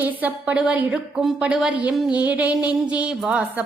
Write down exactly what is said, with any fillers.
தேசப்படுவர் இழுக்கும் படுவர் எம் ஏழை நெஞ்சே வாச